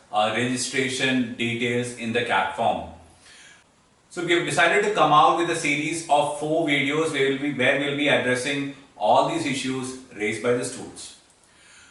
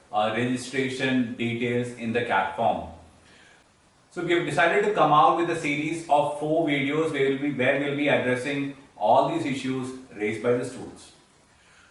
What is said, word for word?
uh, registration details in the cat form. So we have decided to come out with a series of four videos where we'll be, where we'll be addressing all these issues raised by the students.